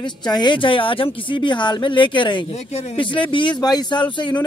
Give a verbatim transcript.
चाहे चाहे आज हम किसी भी हाल में लेके रहेंगे। पिछले बीस बाईस साल से इन्होंने